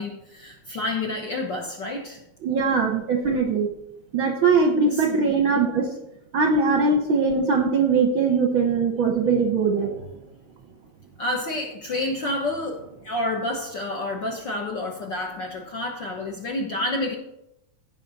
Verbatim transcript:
flying in an Airbus, right? Yeah, definitely. That's why I prefer train or bus, or, or else in something vehicle you can possibly go there. Uh, say train travel or bus uh, or bus travel or for that matter car travel is very dynamic